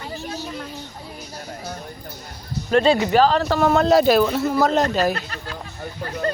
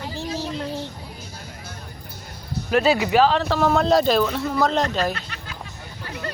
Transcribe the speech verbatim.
Laday, gibiyaan ito mamaladay. Wala na mamaladay.